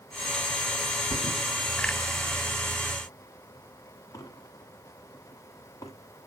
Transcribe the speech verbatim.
(no speech)